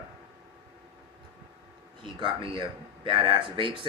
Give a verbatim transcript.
He got me a badass vape set.